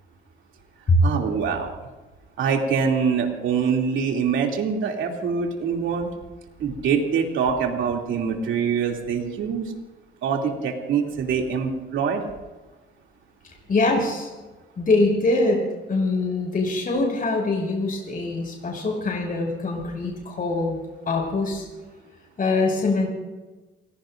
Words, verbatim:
Oh wow. I can only imagine the effort involved. Did they talk about the materials they used or the techniques they employed? Yes, they did. Um, they showed how they used a special kind of concrete called opus uh,